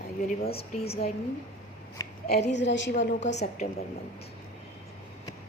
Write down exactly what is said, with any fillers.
Universe please guide me. Aries राशि वालों का सितंबर मंथ।